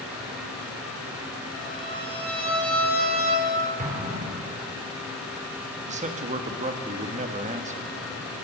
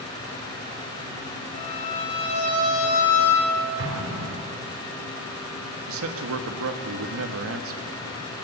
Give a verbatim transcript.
Set to work abruptly would never answer.